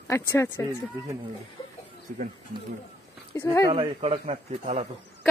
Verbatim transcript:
अच्छा अच्छा अच्छा। देखिए चिकन इसको कड़कनाथ के थाला तो